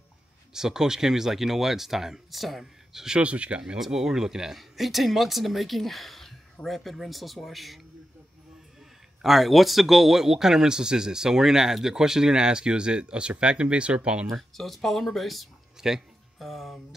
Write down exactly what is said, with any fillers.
So Coach Kimmy's like, you know what? It's time. It's time. So show us what you got, man. What, what were we looking at? eighteen months into making Rapid Rinseless Wash. All right. What's the goal? What, what kind of rinseless is it? So we're gonna the questions we're gonna ask you: is it a surfactant base or a polymer? So it's polymer base. Okay. Um,